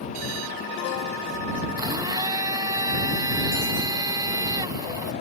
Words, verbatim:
(no speech)